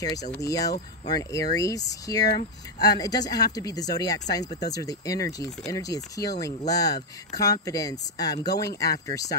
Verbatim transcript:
there's a Leo or an Aries here. Um, it doesn't have to be the zodiac signs, but those are the energies. The energy is healing, love, confidence, um, going after something.